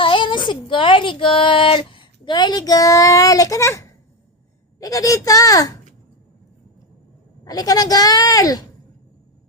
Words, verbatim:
Ayan na si girly girl. Girly girl. Halika na. Halika dito. Halika na, girl.